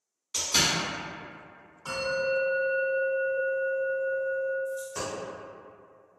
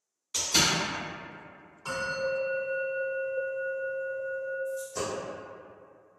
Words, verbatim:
(no speech)